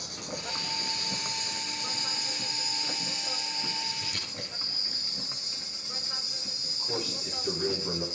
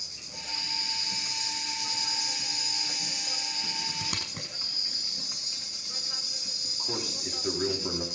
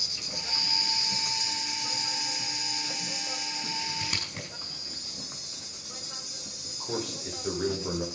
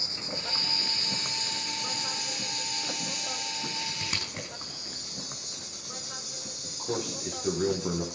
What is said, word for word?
Of course, it's the room for